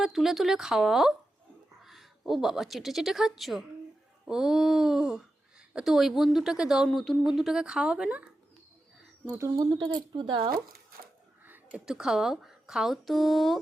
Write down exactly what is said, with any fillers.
তুলে তুলে খাওয়াও। ও বাবা, চেটে চেটে খাচ্ছ? ও তো ওই বন্ধুটাকে দাও, নতুন বন্ধুটাকে খাওয়াবে না? নতুন বন্ধুটাকে একটু দাও, একটু খাওয়াও, খাও তো।